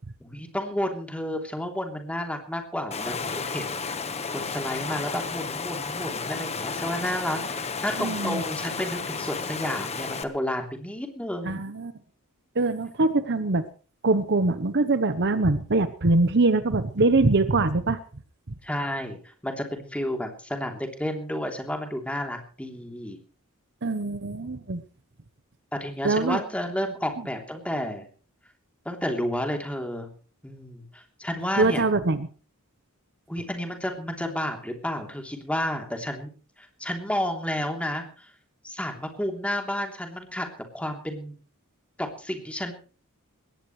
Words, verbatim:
อุ๊ย ต้องวนเธอ ฉันว่าวนมันน่ารักมากกว่า เวลาสมมุติเห็น กดสไลด์มาแล้วแบบหมุน ๆ ๆ อะไรอย่างเงี้ย ฉันว่าน่ารัก ถ้าอืตรง ม ๆ ฉันไปนึกถึงสวนสยามเนี่ย มันจะโบราณไปนิดหนึ่ง อา เออ เนาะ ถ้าจะทำแบบกลม ๆ อะ มันก็จะแบบว่าเหมือนประหยัดพื้นที่ แล้วก็แบบได้เล่นเยอะกว่าด้วยเปล่า? ใช่ มันจะเป็นฟีลแบบสนามเด็กเล่นด้วย ฉันว่ามันดูน่ารักดี อืม แต่ทีเนี้ย ฉแล้ันวแวบ่าบ จะเริ่มออกอือ แบบตั้งแต่ ตั้งแต่รั้วเลยเธอ อืม ฉันว่าเนีรั้วจ่ะย เอาแบบไหน? อุ๊ย อันนี้มันจะ มันจะบาปหรือเปล่า เธอคิดว่า แต่ฉัน ฉันมองแล้วนะ ศาลพระภูมิหน้าบ้านฉันมันขัดกับความเป็น กับสิ่งที่ฉัน